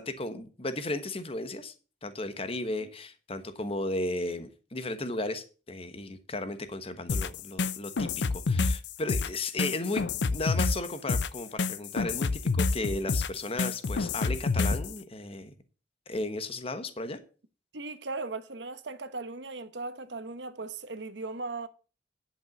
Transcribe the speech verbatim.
te con ves diferentes influencias, tanto del Caribe, tanto como de diferentes lugares, eh, y claramente conservando lo, lo, lo típico. Pero es, eh, es muy, nada más solo como para, como para preguntar, es muy típico que las personas pues hablen catalán eh, en esos lados, por allá. Sí, claro, Barcelona está en Cataluña y en toda Cataluña pues el idioma